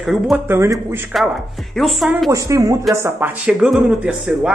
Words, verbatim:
e o botão ele escalar. Eu só não gostei muito dessa parte. Chegando no terceiro ato,